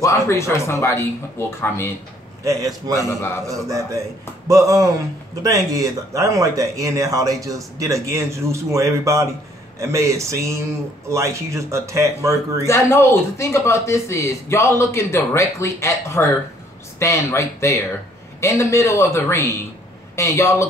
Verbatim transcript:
Well, I'm pretty sure somebody will comment and explain blah, blah, blah, blah, uh, that blah. thing. But um, the thing is, I don't like that ending how they just did a Genjutsu on everybody and made it seem like she just attacked Mercury. I know. The thing about this is, y'all looking directly at her stand right there in the middle of the ring, and y'all look.